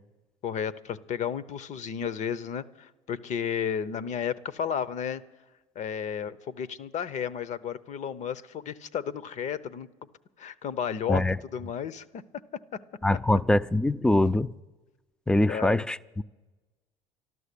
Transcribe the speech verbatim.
correto, para pegar um impulsozinho às vezes, né? Porque na minha época falava, né? É, foguete não dá ré, mas agora com o Elon Musk, foguete tá dando ré, tá dando cambalhota e É, tudo mais. acontece de tudo. Ele faz.